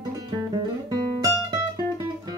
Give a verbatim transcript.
(no speech)